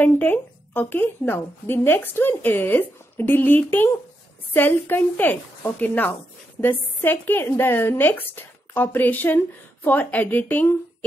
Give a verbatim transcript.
content. Okay, now the next one is deleting cell content. Okay, now the second, the next operation for editing